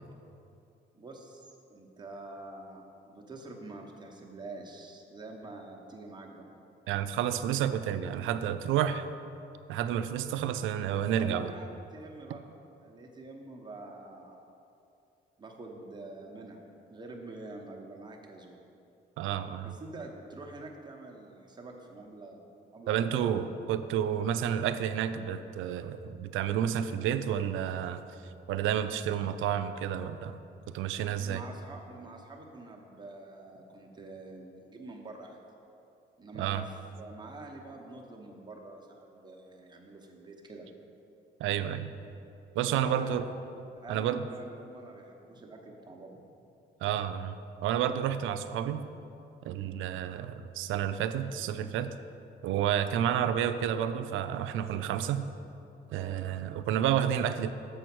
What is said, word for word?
بص انت بتصرف ما بتحسبلهاش، زي ما تيجي معاك بقى. يعني تخلص فلوسك وترجع لحد تروح، لحد ما الفلوس تخلص ون- ونرجع بقى. لا اي تي ام بقى، الاي تي ام باخد آه، منها غير ما ما بيبقى معاك كاش بقى. اه بس اه. انت هتروح هناك تعمل حسابك في مبلغ طب مبلغ انتوا محترم. كنتوا مثلا الأكل هناك بت... بتعملوه مثلا في البيت، ولا ولا دايما بتشتروا من مطاعم وكده، ولا كنتوا ماشيينها ازاي؟ مع اصحاب مع اصحابي كنا ب... كنت بنجيب من بره عادي. انما اه. في... مع اهلي بقى بنطلب من بره ساعات بيعملوا في البيت كده. ايوه ايوه. بصوا انا برضو اهلي انا اهلي برضو معظم اللي هم ما بيحبوش الاكل بتاع بره. اه، هو انا برضو رحت مع صحابي ال- السنة اللي فاتت، الصيف اللي فات، وكان معانا عربية وكده برضو، فاحنا كنا خمسة. آه وكنا بقى واخدين الأكل